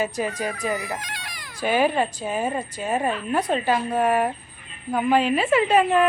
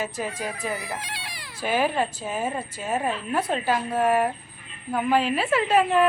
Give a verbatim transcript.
சரி சரி சரிடா சரிடா சரிடா சரிடா என்ன சொல்லிட்டாங்க உங்கள் அம்மா என்ன சொல்லிட்டாங்க?